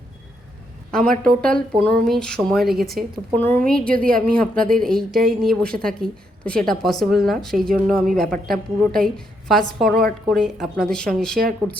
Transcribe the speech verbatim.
আমার টোটাল পনেরো মিনিট সময় লেগেছে। তো পনেরো মিনিট যদি আমি আপনাদের এইটাই নিয়ে বসে থাকি তো সেটা পসিবল না, সেই জন্য আমি ব্যাপারটা পুরোটাই ফাস্ট ফরওয়ার্ড করে আপনাদের সঙ্গে শেয়ার করছি।